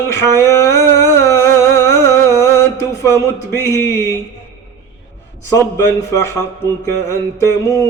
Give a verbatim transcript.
الحياة فمت به صبا فحقك أن تموت